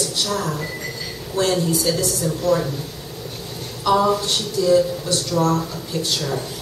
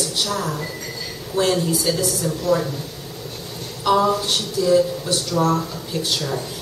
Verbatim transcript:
As a child, when he said, this is important, all she did was draw a picture.